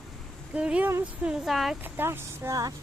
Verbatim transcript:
Görüyor musunuz arkadaşlar?